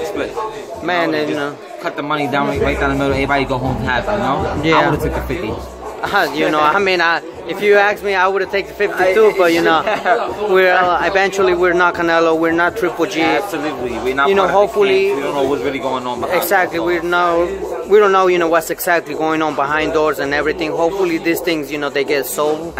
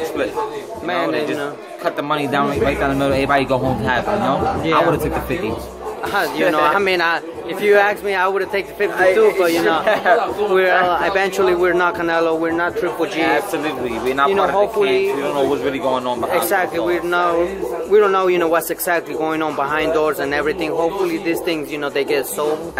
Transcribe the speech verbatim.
Split. Man, they just cut the money down right, right down the middle. Everybody go home happy, you know? Yeah. I would have took the fifty. Uh, you know, I mean, I, if you ask me, I would have taken the fifty too, but you know, we're uh, eventually we're not Canelo, we're not Triple G. Absolutely, we're not you part know, of hopefully, the camp. We don't know what's really going on behind exactly, doors. Exactly, we know we don't know, you know, what's exactly going on behind doors and everything. Hopefully, these things, you know, they get solved.